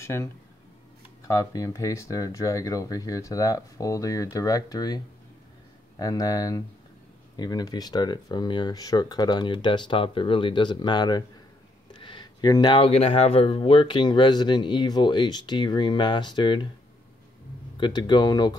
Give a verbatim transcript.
copy and paste it or drag it over here to that folder, your directory, and then even if you start it from your shortcut on your desktop, it really doesn't matter. You're now going to have a working Resident Evil H D remastered, good to go, no